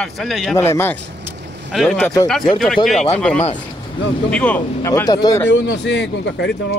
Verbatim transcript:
Ándale, Max. Yo ahorita estoy, yo ahorita estoy grabando, Max. No, digo, ahorita estoy grabando uno así con cascarita, no.